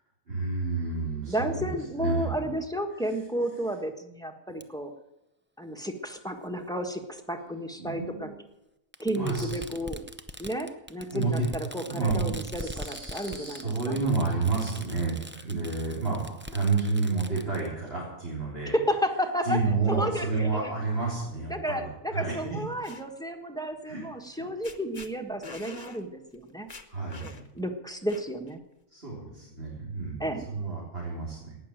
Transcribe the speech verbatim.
うーん、男性そうですもあね。れですよ、健康とは別にやっぱりこう、あのシックスパックお腹をシックスパックにしたりとか、き筋まあ、肉ですこう、ね、夏になったらこうまあ、体を見せるからってあるんじゃないですそういうか？のもありますね。で、まあ、単純にモテたいからっていうのでっていうのも、そうでそれすよね。もありますね、やっだからぱり。だからそこはい。は女性も男性も正直に言えばそれがあるんですよね。はい。ルックスですよね。そうですね。うん、そええ。れはありますね。